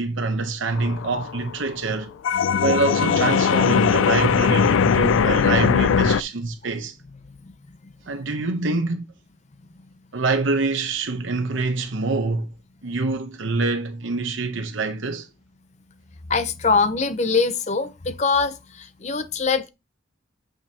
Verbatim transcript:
deeper understanding of literature while also transforming the library into a lively decision space. And do you think libraries should encourage more youth led initiatives like this? I strongly believe so because youth led